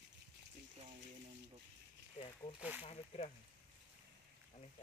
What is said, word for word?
Ini kau yang nembok. Ya, kau kau sampai kerang. Aneh.